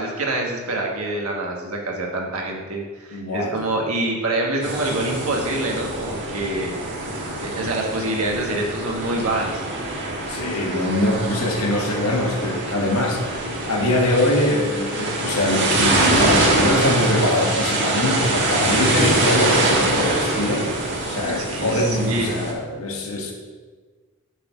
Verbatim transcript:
es que nadie se esperaba que de la nada se sacase a tanta gente. Es Buah, como, y para ejemplo, hizo como algo imposible, ¿no? Como que, eh, o sea, las posibilidades de hacer esto son muy bajas. sí, no, no, pues es que no sé, bueno, es que además, a día de hoy, eh, o sea, las personas están muy preparadas físicamente para vivir en este estilo. O sea, Es que joder, o sí. sea, es, es